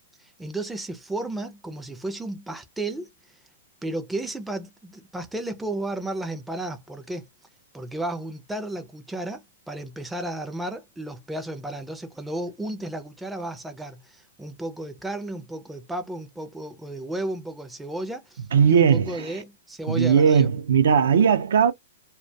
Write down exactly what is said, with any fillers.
Entonces se forma como si fuese un pastel, pero que de ese pa pastel después vas a armar las empanadas. ¿Por qué? Porque vas a untar la cuchara para empezar a armar los pedazos de empanada. Entonces cuando vos untes la cuchara vas a sacar un poco de carne, un poco de papa, un poco de huevo, un poco de cebolla y un Bien, poco de cebolla de verdeo. bien. Mirá, ahí acá